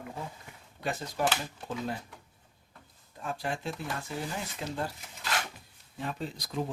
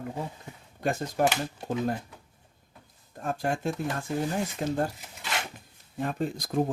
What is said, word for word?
लोगों गैसेस को आपने खोलना है। तो आप चाहते हैं तो यहाँ से ना इसके अंदर यहाँ पे स्क्रू